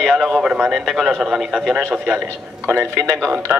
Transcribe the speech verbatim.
Diálogo permanente con las organizaciones sociales, con el fin de encontrar